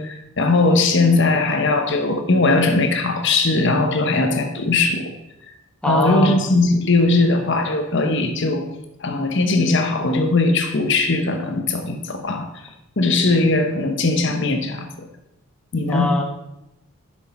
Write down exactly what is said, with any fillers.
然后现在还要就因为我要准备考试，然后就还要再读书。呃，如果是星期六日的话，就可以就呃天气比较好，我就会出去可能走一走啊，或者是约可能见一下面这样子。你呢？啊，